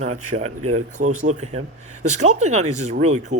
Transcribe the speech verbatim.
Not shot. Get a close look at him. The sculpting on these is really cool.